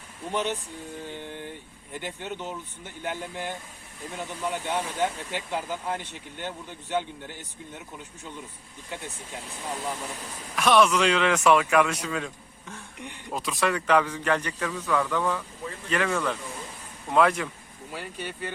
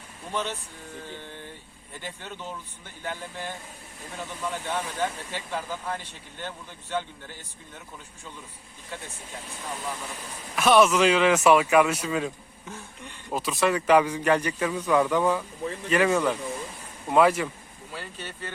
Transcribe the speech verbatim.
Umarız e, hedefleri doğrultusunda ilerlemeye emin adımlarla devam eder ve tekrardan aynı şekilde burada güzel günleri, eski günleri konuşmuş oluruz. Dikkat etsin kendisine, Allah'a emanet olsun. Ağzına yüreğine sağlık kardeşim benim. Otursaydık daha bizim geleceklerimiz vardı ama gelemiyorlar. Umay'cığım. Umay'ın keyfi